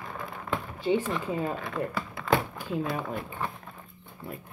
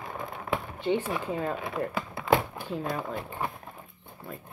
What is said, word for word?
Jason came out there, came out like, like